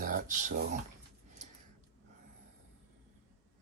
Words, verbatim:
that, so